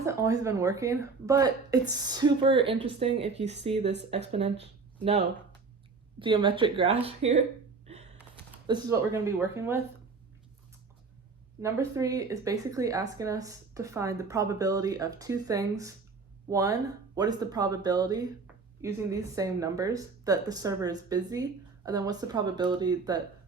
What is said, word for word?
hasn't always been working, but it's super interesting if you see this exponential, no, geometric graph here. This is what we're going to be working with. Number three is basically asking us to find the probability of two things. One, what is the probability using these same numbers that the server is busy? And then what's the probability that